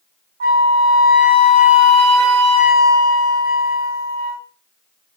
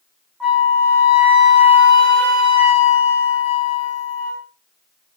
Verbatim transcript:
(no speech)